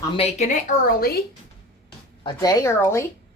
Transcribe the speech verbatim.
I'm making it early, a day early.